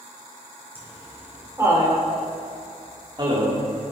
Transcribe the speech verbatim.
Hi. Hello.